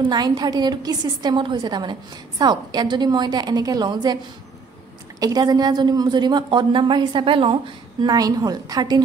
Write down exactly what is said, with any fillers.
nine thirteen এটো কি সিস্টেমত হৈছে তা মানে চাওক ইয়াত যদি মই এটা এনেকে লওঁ যে এইটা জানিবা যদি যদি মই অড নাম্বাৰ হিচাপে লওঁ nine হল thirteen